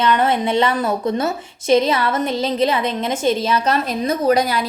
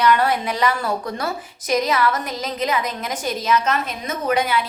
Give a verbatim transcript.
ആണോ എന്നെല്ലാം നോക്കുന്നു. ശരിയാവുന്നില്ലെങ്കിൽ അതെങ്ങനെ ശരിയാക്കാം എന്നുകൂടെ ഞാൻ